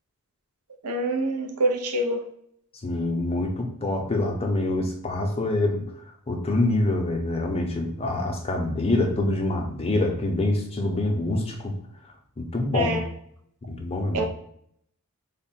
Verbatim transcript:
Hum, Curitiba. Sim, muito top lá também. O espaço é outro nível, velho. Realmente, as cadeiras, todas de madeira, aquele bem estilo bem rústico. Muito bom, É, muito bom mesmo. eu